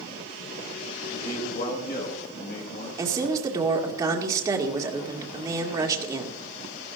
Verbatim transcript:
As soon as the door of Gandhi's study was opened, a man rushed in.